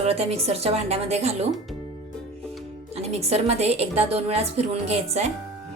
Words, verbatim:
सगळं त्या मिक्सरच्या भांड्यामध्ये घालू आणि मिक्सरमध्ये एकदा दोन वेळाच फिरवून घ्यायचं आहे.